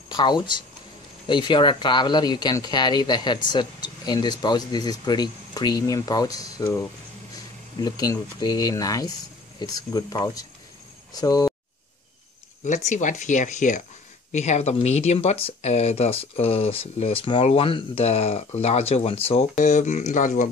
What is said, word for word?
pouch. If you are a traveler, you can carry the headset in this pouch. This is pretty premium pouch, so looking really nice. It's good pouch. So let's see what we have here. We have the medium buds, uh, the, uh, the small one, the larger one. So um, large one.